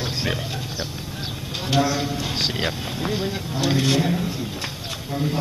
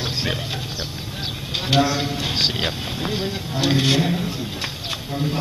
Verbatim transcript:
Siap. Siap. Siap.